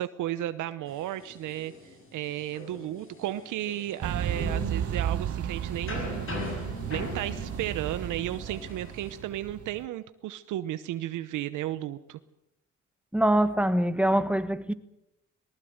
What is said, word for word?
coisa da morte, né? É, do luto, como que é, às vezes é algo assim que a gente nem, nem tá esperando, né? E é um sentimento que a gente também não tem muito costume assim de viver, né? O luto. Nossa, amiga, é uma coisa que